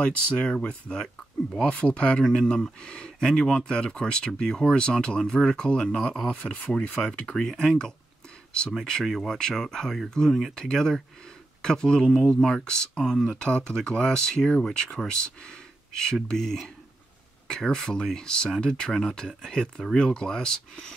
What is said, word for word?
lights there with that waffle pattern in them, and you want that, of course, to be horizontal and vertical and not off at a forty-five degree angle. So make sure you watch out how you're gluing it together. A couple little mold marks on the top of the glass here, which of course should be carefully sanded. Try not to hit the real glass.